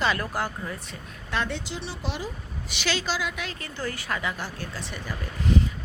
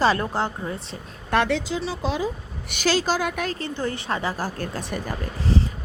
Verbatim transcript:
কালো কাক রয়েছে, তাদের জন্য করো, সেই করাটাই কিন্তু ওই সাদা কাকের কাছে যাবে।